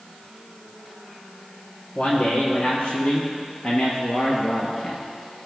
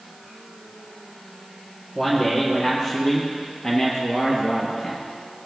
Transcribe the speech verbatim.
One day, when out shooting, I met a large wildcat.